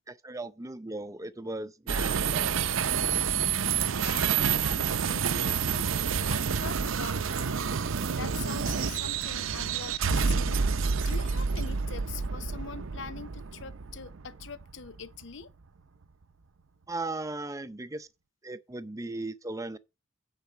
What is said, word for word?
After afternoon, bro, it was That sounds like something I'd love to see. Do you have any tips for someone planning to trip to a trip to Italy? my biggest tip would be to learn.